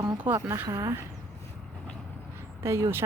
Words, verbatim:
สองขวบนะคะแต่อยู่